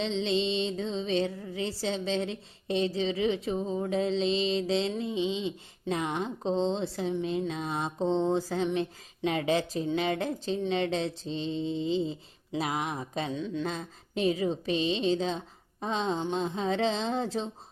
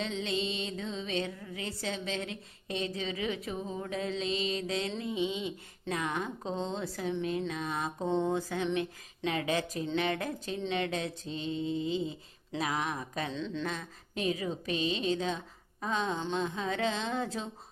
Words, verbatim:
లేదు వెర్రి శబరి ఎదురు చూడలేదని నా కోసమే నా కోసమే నడచి నడచి నడచి నా కన్నా నిరుపేద ఆ మహారాజు